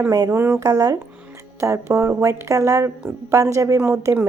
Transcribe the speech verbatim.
maroon colour, তারপর white colour পাঞ্জাবির মধ্যে